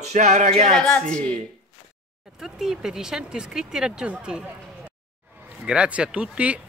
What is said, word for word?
Ciao ragazzi! Ciao ragazzi! A tutti per i cento iscritti raggiunti. Grazie a tutti.